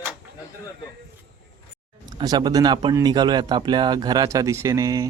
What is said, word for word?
अशा पद्धतीने आपण निघालोय आता आपल्या घराच्या दिशेने.